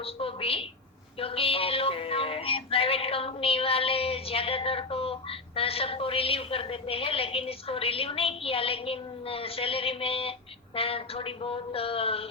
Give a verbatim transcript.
उसको भी, क्योंकि ये लॉकडाउन में प्राइवेट कंपनी वाले ज्यादातर तो सबको रिलीव कर देते हैं, लेकिन इसको रिलीव नहीं किया, लेकिन सैलरी में थोड़ी बहुत